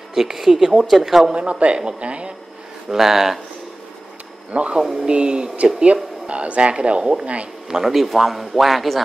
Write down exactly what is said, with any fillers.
Thì khi cái hút chân không ấy nó tệ một cái ấy, là nó không đi trực tiếp ra cái đầu hút ngay, mà nó đi vòng qua cái rào